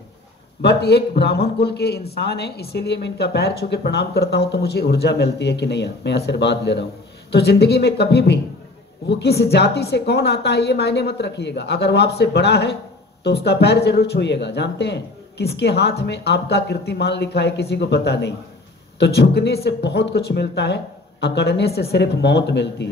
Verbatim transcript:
But एक ब्राह्मण कुल के इंसान है, इसीलिए मैं इनका पैर छू के प्रणाम करता हूं तो मुझे ऊर्जा मिलती है कि नहीं यार मैं आशीर्वाद ले रहा हूं। तो जिंदगी में कभी भी वो किस जाति से कौन आता है ये मायने मत रखिएगा, अगर वो आपसे बड़ा है तो उसका पैर जरूर छूइएगा। जानते हैं किसके हाथ में आपका कीर्तिमान लिखा है किसी को पता नहीं। तो झुकने से बहुत कुछ मिलता है, अकड़ने से सिर्फ मौत मिलती है।